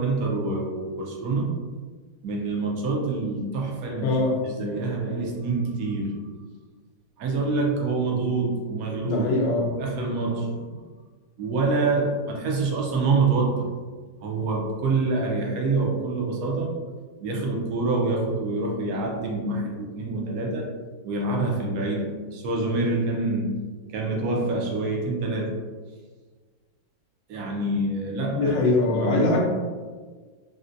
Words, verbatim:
انتر وبرشلونة من الماتشات التحفة اللي ما اه، شفتش زيها بقالي سنين كتير. عايز اقول لك هو مضغوط ده ومغلوب حقيقة. اه، في اخر الماتش، ولا ما تحسش اصلا ان هو متوتر. هو بكل اريحية وبكل بساطة بياخد الكورة وياخد ويروح ويعدي من واحد واثنين وثلاثة ويلعبها في البعيدة، بس هو زومير كان كان متوفق شويتين ثلاثة يعني. لا دي حقيقة. اه، عايز حاجة